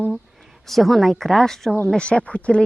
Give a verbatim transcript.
Всього найкращого. Ми ще б хотіли